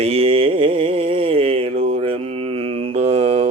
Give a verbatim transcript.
ஏலுரம்பா